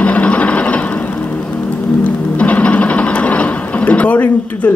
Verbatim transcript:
According to the